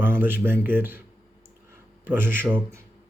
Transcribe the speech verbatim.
বাংলাদেশ ব্যাংকের প্রশাসক